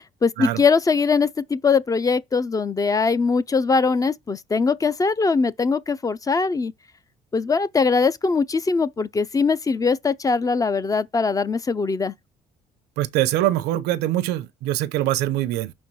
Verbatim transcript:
Pues, si Claro. quiero seguir en este tipo de proyectos donde hay muchos varones, pues, tengo que hacerlo y me tengo que forzar y, pues, bueno, te agradezco muchísimo porque sí me sirvió esta charla, la verdad, para darme seguridad. Pues, te deseo lo mejor, cuídate mucho, yo sé que lo vas a hacer muy bien.